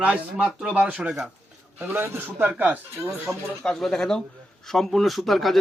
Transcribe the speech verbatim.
Price মাত্র বারোশো টাকা। এগুলো কিন্তু সুতার কাজ, এগুলো সম্পূর্ণ কাজগুলো দেখা দাও, সম্পূর্ণ সুতার কাজ।